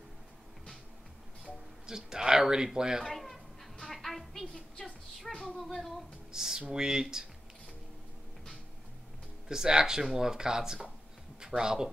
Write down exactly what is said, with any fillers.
Just die already, plant. I, I, I think it just shriveled a little. Sweet. This action will have consequences. Problem.